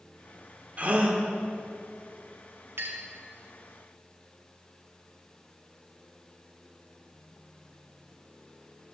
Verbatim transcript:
(no speech)